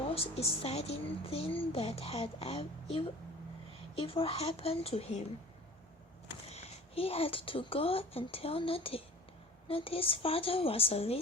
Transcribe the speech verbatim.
most exciting thing that had ever, ever happened to him. He had to go and tell Nettie. Nettie's father was a